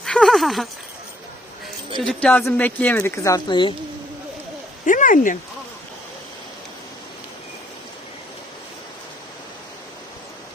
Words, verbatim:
Çocukcağızım bekleyemedi kızartmayı. Değil mi annem?